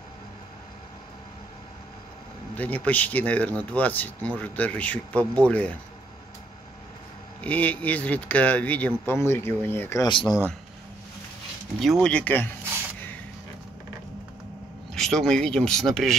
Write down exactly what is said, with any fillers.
Да не почти, наверное, двадцать, может даже чуть поболее. И изредка видим помыргивание красного диодика. Что мы видим с напряжением?